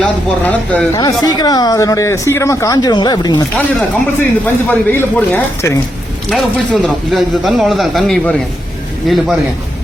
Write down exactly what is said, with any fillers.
போடுறதுனால சீக்கிரம் அதனுடைய சீக்கிரமா காஞ்சிருங்களா எப்படிங்க? காஞ்சிடும் கம்பல்சரி. இந்த பஞ்சு பாருங்க, வெயில போடுங்க. சரிங்க, மேல பிடிச்சி வந்துடும். இது தண்ணி அவ்வளவுதான். தண்ணி பாருங்க, வெயில பாருங்க.